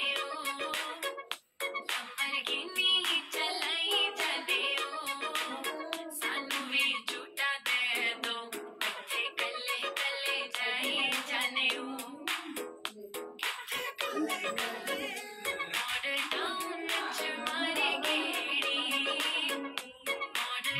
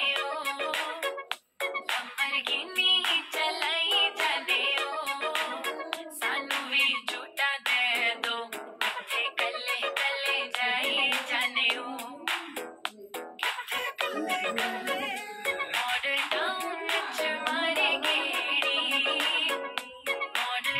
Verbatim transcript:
(no speech)